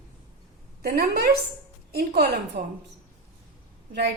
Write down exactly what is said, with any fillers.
The numbers in column forms. Write